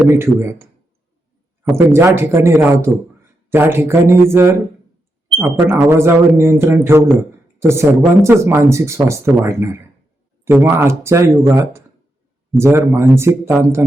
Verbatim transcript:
कमी ठेवूयात. आपण ज्या ठिकाणी राहतो त्या ठिकाणी जर आपण आवाजावर नियंत्रण ठेवलं तर सर्वांचंच मानसिक स्वास्थ्य वाढणार आहे. तेव्हा आजच्या युगात जर मानसिक ताणतणाव